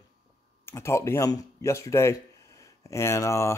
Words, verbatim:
I talked to him yesterday, and uh,